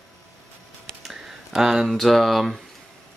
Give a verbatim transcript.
And um,